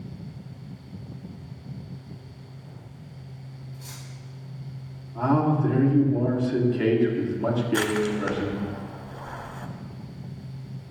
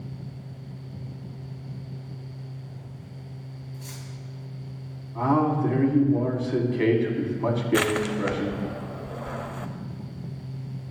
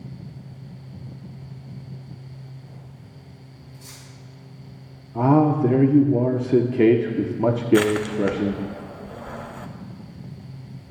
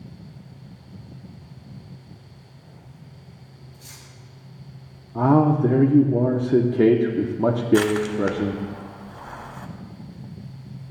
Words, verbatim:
Ah, there you are, said Kate with much gay expression.